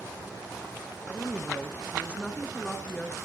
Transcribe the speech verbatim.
Anyway, there's nothing to lock here.